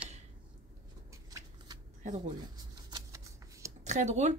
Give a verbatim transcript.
très drôle. Très drôle.